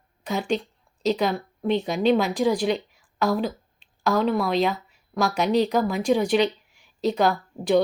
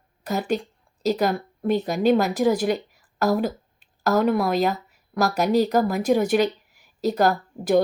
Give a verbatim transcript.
కార్తీక్, ఇక మీకన్నీ మంచి రోజులే. అవును అవును మావయ్య, మాకన్నీ ఇక మంచి రోజులే. ఇక జో